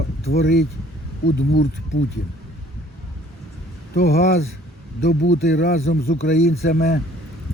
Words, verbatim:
творить удмурт Путін. То газ, добутий разом з українцями